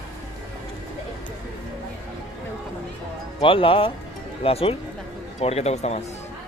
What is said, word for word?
Me gusta más. ¿Cuál? ¿La, la azul? La azul. ¿Por qué te gusta más?